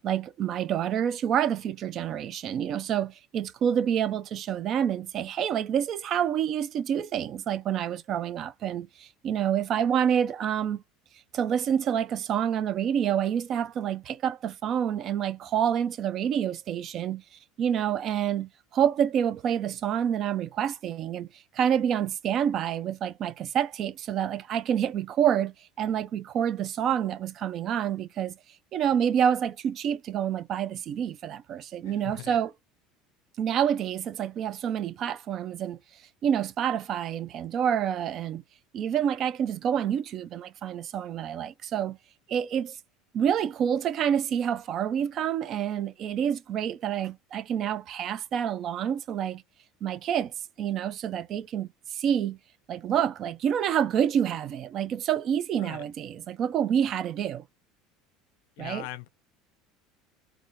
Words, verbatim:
like my daughters who are the future generation, you know, so it's cool to be able to show them and say, hey, like this is how we used to do things like when I was growing up. And, you know, if I wanted um to listen to like a song on the radio, I used to have to like pick up the phone and like call into the radio station, you know, and hope that they would play the song that I'm requesting and kind of be on standby with like my cassette tape so that like I can hit record and like record the song that was coming on because, you know, maybe I was like too cheap to go and like buy the C D for that person, you know? So nowadays it's like we have so many platforms and, you know, Spotify and Pandora and even like I can just go on YouTube and like find a song that I like. So it, it's really cool to kind of see how far we've come. And it is great that I, I can now pass that along to like my kids, you know, so that they can see like, look, like you don't know how good you have it. Like it's so easy Right. nowadays. Like, look what we had to do. You know, right? I'm